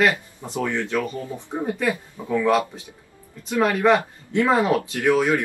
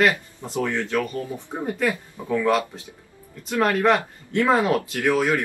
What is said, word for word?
で、まあ、そういう情報も含めて、まあ、今後アップしていく。つまりは、今の治療より